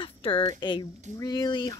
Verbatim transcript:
after a really